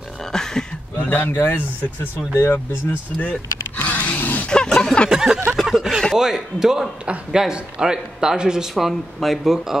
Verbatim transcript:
Well done, guys. Successful day of business today. Oh wait, don't uh, guys. All right, Tarsha just found my book. Uh,